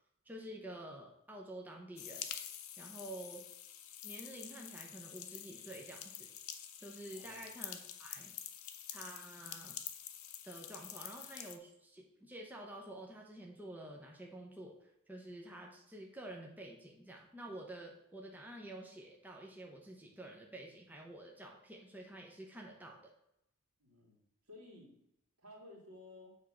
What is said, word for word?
就是一个澳洲当地人，然后年龄看起来可能五十几岁这样子，就是大概看得出来他的状况。然后他有介绍到说，哦，他之前做了哪些工作，就是他自己个人的背景这样。那我的我的档案也有写到一些我自己个人的背景，还有我的照片，所以他也是看得到的。嗯，所以他会说。